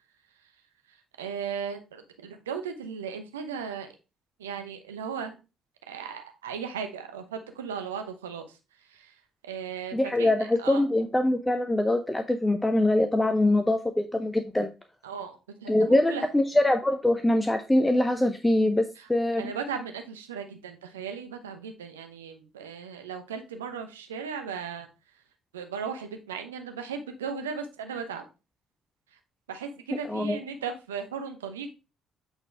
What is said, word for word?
آآ جودة الإنتاج يعني اللي هو آآ أي حاجة، باحط كله على بعضه وخلاص. آآ دي حقيقة، فكان باحسّهم آه. بيهتموا فعلًا بجودة الأكل في المطاعم الغالية طبعًا والنضافة بيهتموا جدًا، آه، بتهتموا وغير بكل الأكل الشارع برضه إحنا مش عارفين إيه اللي حصل فيه، بس أنا باتعب من أكل الشارع جدًا، تخيّلي باتعب جدًا، يعني ب لو كلت برّه في الشارع ب ب باروّح البيت، مع إني أنا باحب الجو ده، بس أنا باتعب. باحس كده فيه آه. إن أنت في حُرٌ طليق.